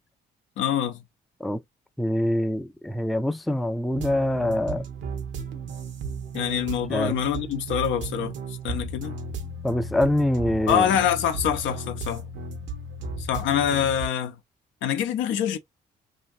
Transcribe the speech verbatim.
اه. اوكي. هي بص موجودة. يعني مش الموضوع، عارف. المعلومة دي مستغربة بصراحة، استنى كده. طب اسألني. اه لا لا، صح صح صح صح صح. صح، انا انا جه في دماغي جورج